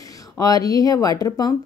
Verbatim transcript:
और ये है वाटर पंप।